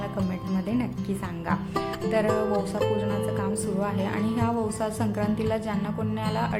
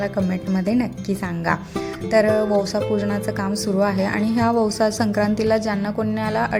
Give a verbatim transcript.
कमेंटमध्ये नक्की सांगा। तर वौसा पूजनाचं काम सुरू आहे आणि ह्या वौसा संक्रांतीला ज्यांना कोणाला